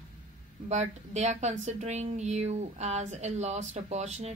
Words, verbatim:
but they are considering you as a lost opportunity.